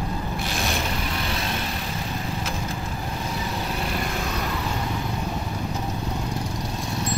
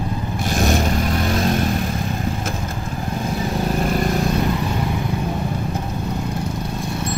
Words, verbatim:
(no speech)